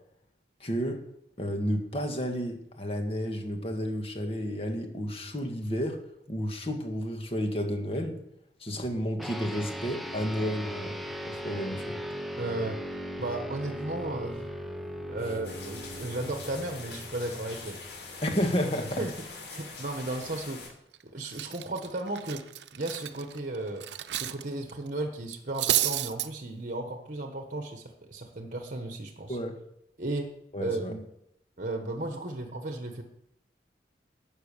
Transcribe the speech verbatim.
que euh, ne pas aller à la neige, ne pas aller au chalet et aller au chaud l'hiver ou au chaud pour ouvrir tu vois, les cadeaux de Noël, ce serait de manquer de respect à Noël. C'est pas la même chose. Euh, bah, honnêtement, euh, euh, j'adore ta mère, mais je suis pas d'accord avec elle. Non, mais dans le sens où je, je comprends totalement qu'il y a ce côté, euh, ce côté esprit de Noël qui est super important, mais en plus, il est encore plus important chez certaines personnes aussi, je pense. Ouais. Et ouais, euh, euh, bah, moi, du coup, je l'ai, en fait, je l'ai fait